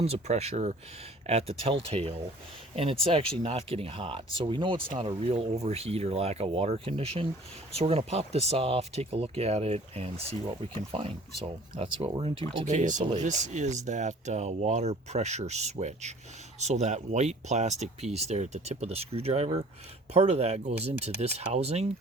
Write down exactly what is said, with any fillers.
tons of pressure at the telltale, and it's actually not getting hot. So we know it's not a real overheat or lack of water condition. So we're going to pop this off, take a look at it, and see what we can find. So that's what we're into today. Okay, so this is that uh, water pressure switch. So that white plastic piece there at the tip of the screwdriver, part of that goes into this housing,